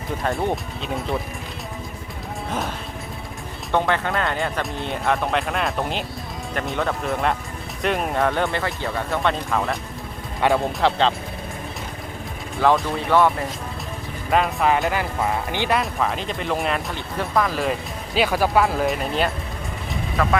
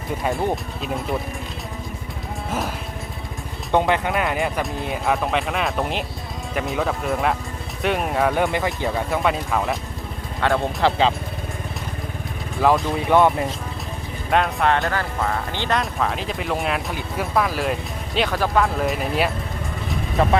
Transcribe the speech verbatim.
จุดถ่ายรูปอีกหนึ่งจุดตรงไปข้างหน้าเนี่ยจะมีตรงไปข้างหน้าตรงนี้จะมีรถดับเพลิงแล้วซึ่งเริ่มไม่ค่อยเกี่ยวกับเครื่องปั้นดินเผาแล้วเดี๋ยวผมขับกลับเราดูอีกรอบหนึ่งด้านซ้ายและด้านขวาอันนี้ด้านขวานี่จะเป็นโรงงานผลิตเครื่องปั้นเลยเนี่ยเขาจะปั้นเลยในนี้จะปั้น